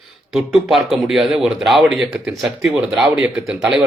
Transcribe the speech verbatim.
தொட்டு பார்க்க முடியாத ஒரு திராவிட இயக்கத்தின் சக்தி, ஒரு திராவிட இயக்கத்தின் தலைவர்